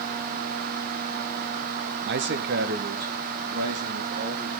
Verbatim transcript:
I say carriage. Why is it all?